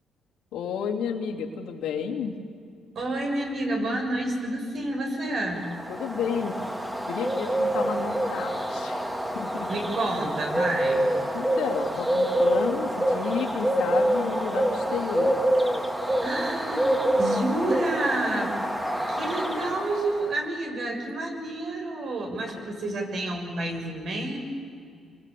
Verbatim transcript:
Oi, minha amiga, tudo bem? Oi, minha amiga, boa noite, tudo sim, e você? Tudo bem. Queria te contar uma novidade. Me conta, vai. Então, tô com planos de, quem sabe, morar no exterior. Jura? Que legal, Ju- amiga, que maneiro! Mas você já tem algum país em mente?